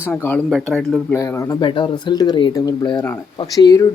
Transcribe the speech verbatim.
ാളും better ആയിട്ടുള്ള ഒരു പ്ലെയറാണ്, ബെറ്റർ റിസൾട്ട് ക്രിയേറ്റ് ചെയ്യുന്ന ഒരു പ്ലെയറാണ്. പക്ഷേ ഈ ഒരു